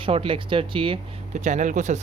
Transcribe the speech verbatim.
short lecture चाहिए तो channel को सब्सक्राइब